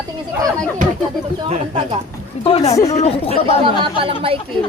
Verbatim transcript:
Tingin si Kuya Mikey, kaya dito siya ang taga. Ito na, niluloko ka ba? Mga palang Mikey.